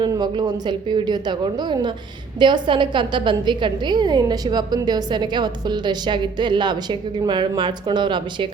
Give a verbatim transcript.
ನನ್ನ ಮಗಳು ಒಂದು ಸೆಲ್ಫಿ ವಿಡಿಯೋ ತಗೊಂಡು ಇನ್ನು ದೇವಸ್ಥಾನಕ್ಕೆ ಅಂತ ಬಂದ್ವಿ ಕಣ್ರಿ. ಇನ್ನು ಶಿವಪ್ಪನ ದೇವಸ್ಥಾನಕ್ಕೆ ಅವತ್ತು ಫುಲ್ ರಶ್ ಆಗಿತ್ತು. ಎಲ್ಲ ಅಭಿಷೇಕಗಳು ಮಾಡಿ ಮಾಡಿಸ್ಕೊಂಡು ಅವ್ರು ಅಭಿಷೇಕ